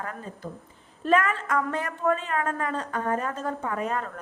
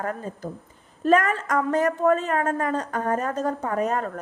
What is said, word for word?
പറന്നെത്തും. ലാൽ അമ്മയെപ്പോലെയാണെന്നാണ് ആരാധകർ പറയാറുള്ളത്.